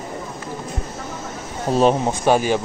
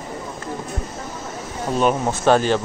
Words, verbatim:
Allahumma salli